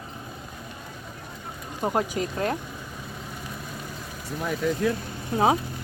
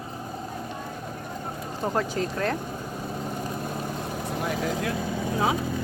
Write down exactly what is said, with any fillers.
To chodźcie ікри. Це маєте ефір? Ну.